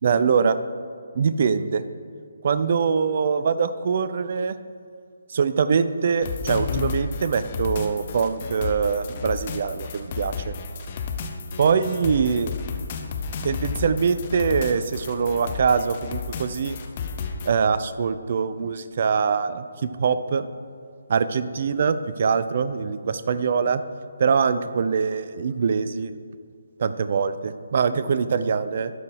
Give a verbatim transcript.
Beh, allora, dipende. Quando vado a correre, solitamente, cioè ultimamente metto funk eh, brasiliano che mi piace. Poi, tendenzialmente, se sono a casa o comunque così, eh, ascolto musica hip hop argentina più che altro in lingua spagnola, però anche quelle inglesi tante volte, ma anche quelle italiane.